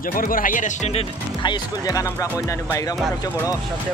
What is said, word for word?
Jafargarh hire standard high school যেখানে আমরা কন্যানি বাইগ্রামের সবচেয়ে বড় সবচেয়ে